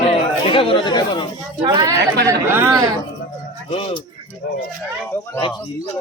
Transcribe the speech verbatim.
দেখা করো দেখা করো